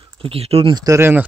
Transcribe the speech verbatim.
в таких трудних теренах